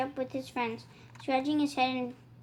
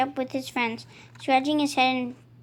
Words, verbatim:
up with his friends, scratching his head and